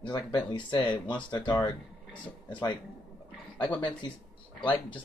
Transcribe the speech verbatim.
just like Bentley said, once the guard, it's like, like what Bentley, like just